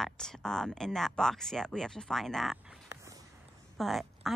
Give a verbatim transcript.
um, in that box yet. We have to find that. But